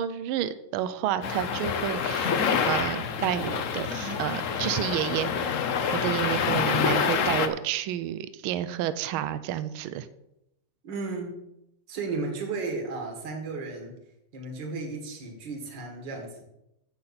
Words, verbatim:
日的话，他就会呃带我的呃，就是爷爷，我的爷爷跟我奶奶会带我去店喝茶这样子。嗯，所以你们就会啊、呃三个人，你们就会一起聚餐这样子。